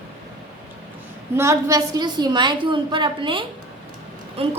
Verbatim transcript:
north west की जो सीमाएं थी उन पर अपने उनको